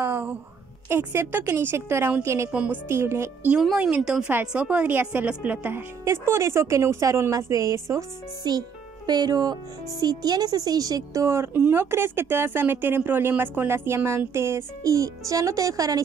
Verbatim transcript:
Oh. Excepto que el inyector aún tiene combustible y un movimiento en falso podría hacerlo explotar. ¿Es por eso que no usaron más de esos? Sí. Pero si tienes ese inyector, ¿no crees que te vas a meter en problemas con las diamantes y ya no te dejarán